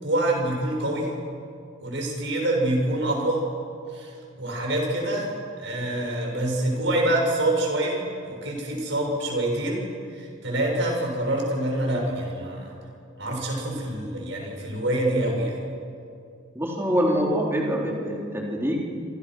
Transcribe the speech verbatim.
كوعك بيكون قوي، وريست ايدك بيكون اقوى، وحاجات كده. آه بس كوعي بقى اتصاب شويه، وكتفي اتصاب شويتين ثلاثه، فقررت ان انا لا يعني ما ما عرفتش ادخل في ال... يعني في الهوايه دي قوي يعني. بُص، هو الموضوع بيبقى بالتدريج.